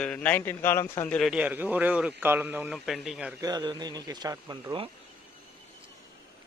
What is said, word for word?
Nineteen columns வந்து ரெடியாக இருக்குது. ஒரே ஒரு காலம் தான் இன்னும் பெண்டிங்காக இருக்குது. அது வந்து இன்றைக்கி ஸ்டார்ட் பண்ணுறோம்.